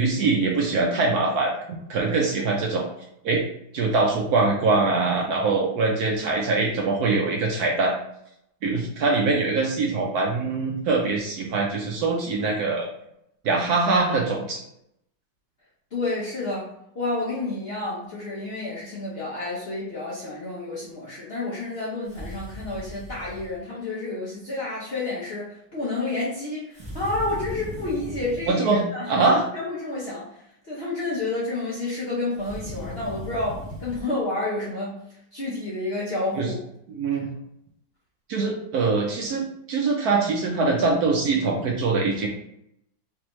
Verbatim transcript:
游戏也不喜欢太麻烦，可能更喜欢这种，诶，就到处逛一逛啊，然后忽然间查一查，诶，怎么会有一个彩蛋？比如它里面有一个系统，蛮特别喜欢，就是收集那个雅哈哈的种子。对，是的，哇，我跟你一样，就是因为也是性格比较 i，所以比较喜欢这种游戏模式。但是我甚至在论坛上看到一些大 E 人，他们觉得这个游戏最大的缺点是不能联机啊，我真是不理解这我怎一点么啊，居啊？然会这么想。对，他们真的觉得这种游戏适合跟朋友一起玩儿，但我都不知道跟朋友玩儿有什么具体的一个交互。就是嗯，就是呃，其实就是它其实它的战斗系统会做的已经